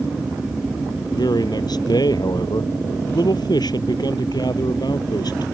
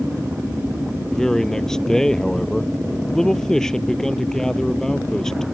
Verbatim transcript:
The very next day, however, little fish had begun to gather about those